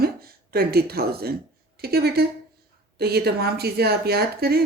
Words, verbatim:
में twenty thousand. ठीक है बेटा, तो ये तमाम चीज़ें आप याद करें।